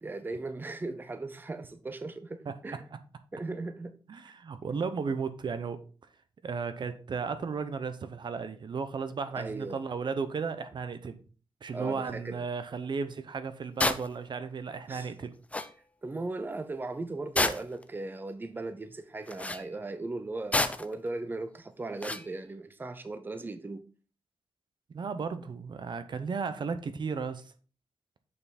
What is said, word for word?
يعني دايما الحدث ستاشر. والله هما بيموتوا يعني هو- آه كانت آه، قتلوا راجنر يا اسطى في الحلقه دي، اللي هو خلاص بقى احنا عايزين ايوه. نطلع اولاده وكده، احنا هنقتله. مش اللي اه هو انا فاكر. هنخليه يمسك حاجه في البلد ولا مش عارف ايه، لا احنا هنقتله. طب ما هو لا، هتبقى عبيطة برضه لو قال لك آه، هوديه بلد يمسك حاجة، هي- هيقولوا اللي هو هو ده راجل روك حطوه على جنب، يعني ما ينفعش برضه، لازم يقتلوه. لا برضو آه كان ليها قفلات كتيره يا اسطى.